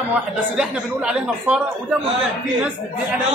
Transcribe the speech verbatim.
واحد بس ده احنا بنقول عليه نفاره وده منتهى. في ناس بتبيع